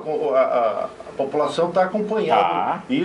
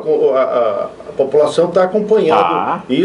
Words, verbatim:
A, a, a população está acompanhando tá. isso.